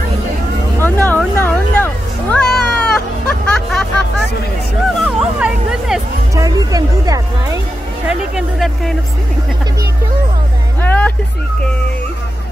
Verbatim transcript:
Oh no, no, no. Wow! Oh my goodness. Charlie can do that, right? Charlie can do that kind of swimming.